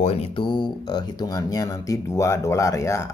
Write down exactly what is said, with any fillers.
Poin itu uh, hitungannya nanti dua dolar ya.